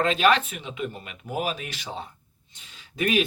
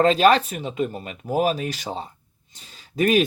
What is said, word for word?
радіацію на той момент мова не йшла. Дивіться.